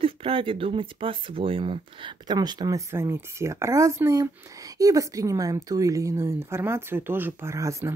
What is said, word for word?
ты вправе думать по-своему, потому что мы с вами все разные и воспринимаем ту или иную информацию тоже по-разному.